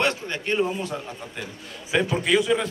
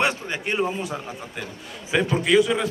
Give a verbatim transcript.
Esto de aquí lo vamos a, a tener. Porque yo soy responsable.